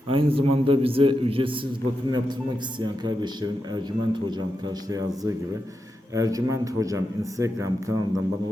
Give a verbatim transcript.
Aynı zamanda bize ücretsiz bakım yaptırmak isteyen kardeşlerim Ercüment Hocam karşıda yazdığı gibi Ercüment Hocam Instagram kanalından bana